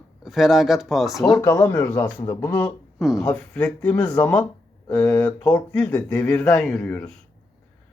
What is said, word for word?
feragat pahasına. Tork alamıyoruz aslında. Bunu hmm. hafiflettiğimiz zaman e, tork değil de devirden yürüyoruz.